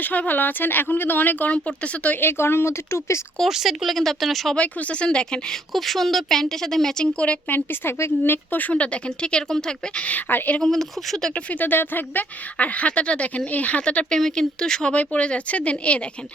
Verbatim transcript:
সবাই ভালো আছেন। এখন কিন্তু অনেক গরম পড়তেছে, তো এই গরমের মধ্যে টু পিস কোট সেটগুলো কিন্তু আপনারা সবাই খুঁজতেছেন। দেখেন খুব সুন্দর প্যান্টের সাথে ম্যাচিং করে প্যান্ট পিস থাকবে, নেক পোর্শনটা দেখেন ঠিক এরকম থাকবে, আর এরকম কিন্তু খুব সুন্দর একটা ফিতা দেওয়া থাকবে, আর হাতাটা দেখেন, এই হাতাটা প্রেমে কিন্তু সবাই পরে যাচ্ছে। দেন এ দেখেন